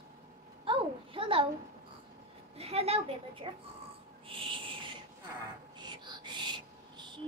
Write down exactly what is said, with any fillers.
Oh, hello. Hello, villager.